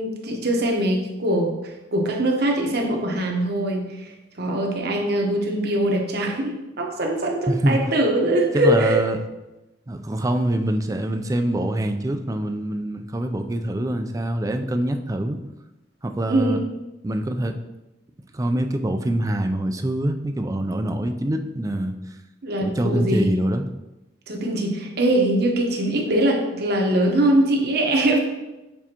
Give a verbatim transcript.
Chị chưa xem mấy của của các nước khác, chị xem mỗi của Hàn thôi. Trời ơi cái anh uh, Gu Junpyo đẹp trai, tóc xoăn xoăn chân tài tử. Chắc là còn không thì mình sẽ mình xem bộ Hàn trước rồi mình mình, mình coi cái bộ kia thử rồi làm sao để em cân nhắc thử, hoặc là Ừ. mình có thể coi mấy cái bộ phim hài mà hồi xưa á, mấy cái bộ nổi nổi chín ích nè, của Là Châu bộ Tinh Trì gì? rồi đó. Châu Tinh Trì. Ê hình như cái chín x đấy là là lớn hơn chị ấy em.